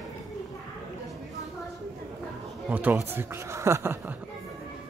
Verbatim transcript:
Motocykl.